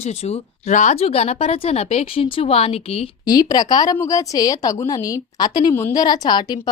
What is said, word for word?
చూచు రాజు గణపరచనపేక్షించు వానికి ఈ ప్రకారముగా చేయ తగునని అతని ముందర చాటింప